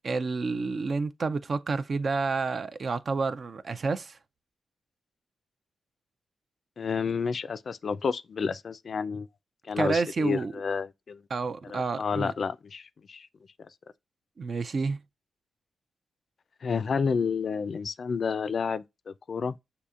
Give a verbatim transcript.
اللي انت بتفكر فيه ده يعتبر اساس؟ آه، مش أساس، لو تقصد بالأساس يعني كنبة كراسي و السرير آه، كده. او كراسي. اه اه م- لا لا، مش مش مش أساس. ماشي. آه، هل ال- الإنسان ده لاعب كورة؟